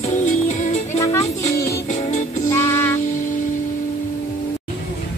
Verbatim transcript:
Terima kasih.